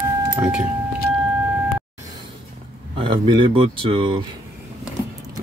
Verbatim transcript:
Thank you. I have been able to